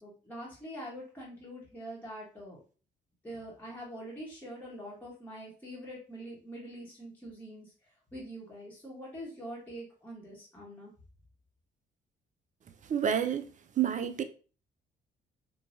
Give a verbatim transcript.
So lastly, I would conclude here that uh, the I have already shared a lot of my favorite Mili- Middle Eastern cuisines with you guys. So what is your take on this, Amna? Well, my take